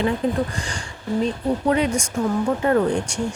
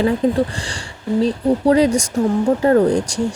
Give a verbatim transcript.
না, কিন্তু উপরে যে স্তম্ভটা রয়েছে